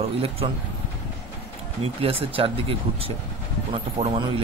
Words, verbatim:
electron নিউক্লিয়াসের চারদিকে ঘুরছে, কোনো একটা পরমাণু